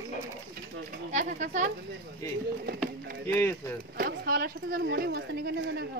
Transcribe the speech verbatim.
এক কাঁচাল কি কি হয়েছে আজ খাওয়ার সাথে যেন মুড়ি মস্তানি করে যেন